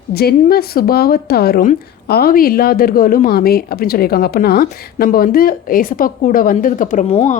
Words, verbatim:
ஜென்ம சுபாவத்தாரும் ஆவி இல்லாதவர்களும் ஆமே அப்படின்னு சொல்லியிருக்காங்க. அப்போனா நம்ம வந்து ஏசப்பா கூட வந்ததுக்கப்புறமும்